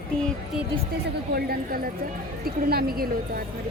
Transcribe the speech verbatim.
ती ती दिसते सगळं गोल्डन कलरचं. तिकडून आम्ही गेलो होतो आतमध्ये.